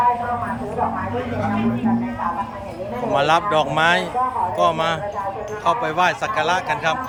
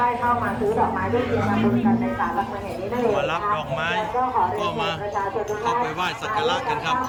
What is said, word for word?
เข้ามาซื้อดอกไม้ด้วยเทียนทำบุญกันในศาลหลักเมืองแห่งนี้นั่นเองมารับดอกไม้ก็มาเข้าไปไหว้สักการะกันครับ